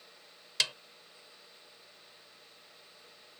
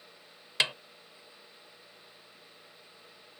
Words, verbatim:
(no speech)